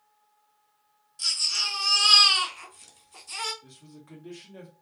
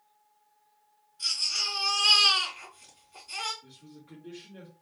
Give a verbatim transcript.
This was a condition of